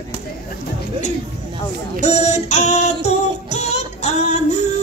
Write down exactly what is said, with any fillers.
Good